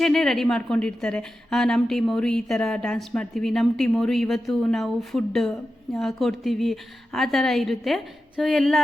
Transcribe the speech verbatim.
Ready ಮಾಡ್ಕೊಂಡಿರ್ತಾರೆ. ನಮ್ಮ team ಅವರು ಈ ಥರ ಡ್ಯಾನ್ಸ್ ಮಾಡ್ತೀವಿ, ನಮ್ಮ ಟೀಮ್ ಅವರು ಇವತ್ತು ನಾವು ಫುಡ್ ಕೊಡ್ತೀವಿ, ಆ ಥರ ಇರುತ್ತೆ. ಸೊ ಎಲ್ಲ